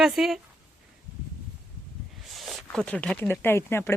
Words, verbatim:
કથરો ઢાંકી દે ટાઈટ ને આપણે